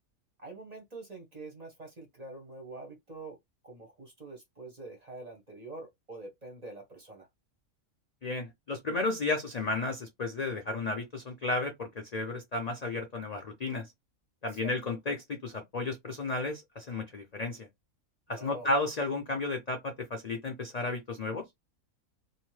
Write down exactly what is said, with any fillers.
Hay momentos en que es más fácil crear un nuevo hábito, como justo después de dejar el anterior, o depende de la persona. Bien, los primeros días o semanas después de dejar un hábito son clave porque el cerebro está más abierto a nuevas rutinas. También el Cierto. contexto y tus apoyos personales hacen mucha diferencia. ¿Has Oh, notado si algún cambio de etapa te facilita empezar hábitos nuevos?